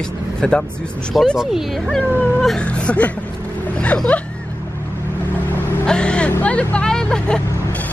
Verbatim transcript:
verdammt süßen Sportsocken. Cutie, hallo! Meine Beine!